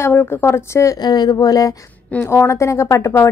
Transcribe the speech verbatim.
അവൾക്ക് കുറച്ച് ഇതുപോലെ ഓണത്തിനൊക്കെ പട്ടുപാവാട